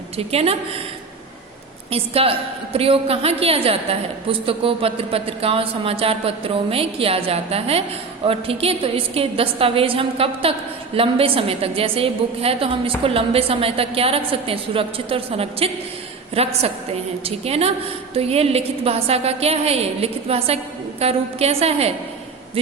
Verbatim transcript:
ठीक है ना। इसका प्रयोग कहाँ किया जाता है? पुस्तकों, पत्र पत्रिकाओं, समाचार पत्रों में किया जाता है। और ठीक है, तो इसके दस्तावेज हम कब तक? लंबे समय तक। जैसे ये बुक है तो हम इसको लंबे समय तक क्या रख सकते हैं? सुरक्षित और संरक्षित रख सकते हैं। ठीक है ना। तो ये लिखित भाषा का क्या है? ये लिखित भाषा का रूप कैसा है?